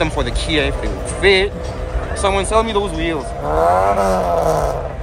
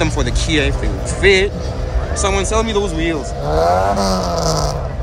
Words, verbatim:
them for the Kia if they would fit. Someone sell me those wheels.